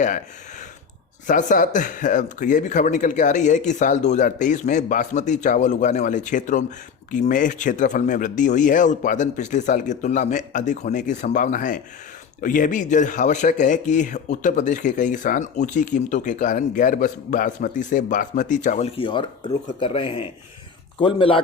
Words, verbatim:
है। साथ साथ ये भी खबर निकल के आ रही है कि साल दो हज़ार तेईस में बासमती चावल उगाने वाले क्षेत्रों की में क्षेत्रफल में वृद्धि हुई है और उत्पादन पिछले साल की तुलना में अधिक होने की संभावना है। यह भी आवश्यक है कि उत्तर प्रदेश के कई किसान ऊंची कीमतों के कारण गैर बासमती से बासमती चावल की ओर रुख कर रहे हैं। कुल मिला